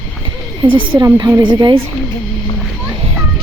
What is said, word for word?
just around town is guys.